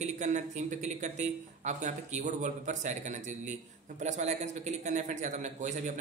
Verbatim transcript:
Click करना है, theme पे क्लिक करते ही आपको यहाँ पे कीबोर्ड वॉलपेपर सेट करना चाहिए। प्लस वाले आइकन पे क्लिक करना है फ्रेंड्स, या तो अपने कोई सा भी अपने